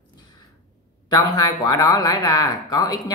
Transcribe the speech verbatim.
Trong hai quả đó lấy ra có ít nhất